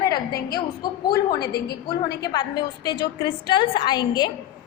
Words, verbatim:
रख देंगे, उसको कूल होने देंगे। कूल होने के बाद में उस पर जो क्रिस्टल्स आएंगे